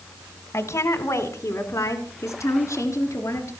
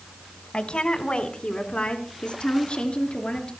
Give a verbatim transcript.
"I cannot wait," he replied, his tone changing to one of